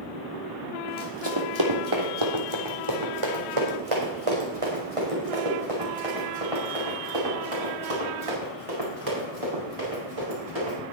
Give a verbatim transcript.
(no speech)